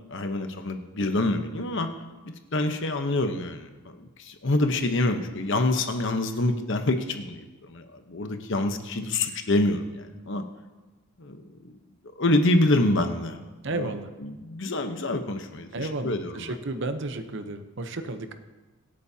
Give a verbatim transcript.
hayvan etrafında bir dönmemeliyim ama bir tık da, hani, şeyi anlıyorum yani. Ben ona da bir şey diyemiyorum çünkü yalnızsam yalnızlığımı gidermek için bunu yapıyorum. Hani, oradaki yalnız kişiyi de suçlayamıyorum yani ama, ııı, öyle diyebilirim ben de. Eyvallah. Güzel güzel bir konuşmaydı. Teşekkür Eyvallah. ediyorum ben. Teşekkür ben teşekkür ederim. Hoşça kal. Dikkat